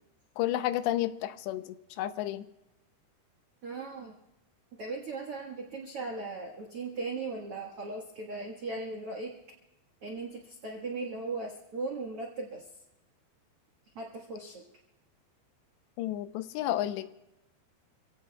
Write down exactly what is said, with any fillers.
كل حاجة تانية بتحصل دي مش عارفة ليه. اه. طب انتي مثلا بتمشي على روتين تاني ولا خلاص كده؟ انتي يعني من رأيك ان انتي تستخدمي اللي هو سبون ومرطب بس حتى في وشك؟ إيه، بصي هقولك.